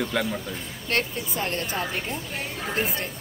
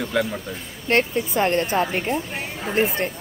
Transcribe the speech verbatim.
Plan ಮಾಡ್ತಾ ಇದ್ದೀವಿ. Date fix ಆಗಿದೆ ಚಾರ್ಲಿಗೆ ರಿಲೀಸ್ ಡೇಟ್.